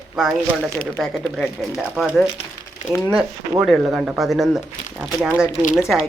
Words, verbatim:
വാങ്ങിക്കൊണ്ട ഒരു packet bread ഉണ്ട്. അപ്പോൾ അത് ഇന്ന് കൂടെയുള്ളൂ കണ്ടോ പതിനൊന്ന്. അപ്പോൾ ഞാൻ കരുതി ഇന്ന് ചായ